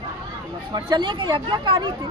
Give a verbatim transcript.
चलिए कि यज्ञकारी थे।